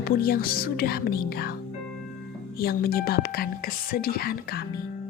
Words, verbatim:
maupun yang sudah meninggal, yang menyebabkan kesedihan kami.